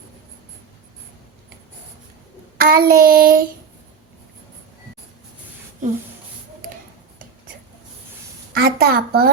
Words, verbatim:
Ale. आता आपण